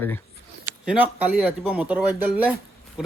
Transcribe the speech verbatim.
সিনক কালি ৰাতিপুৱা motor pipe ডাল বোলে